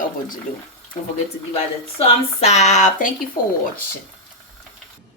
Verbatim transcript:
of what you do. Don't forget to give us a thumbs up. Thank you for watching.